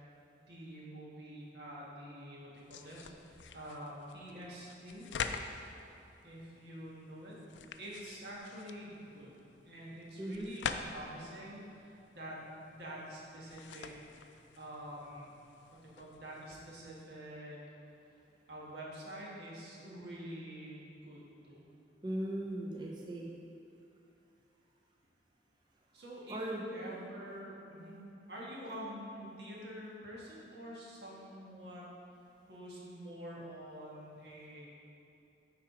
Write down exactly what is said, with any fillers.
the movie, uh, the what do you call this? Uh, E S T, if you know it. It's actually good, and it's really promising that that specific um, what do you call that specific uh, website is really good too. Mm, I see. So if you Or ever, mhm. Are you um theater person or someone who's more on a